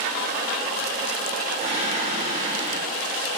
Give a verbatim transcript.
(no speech)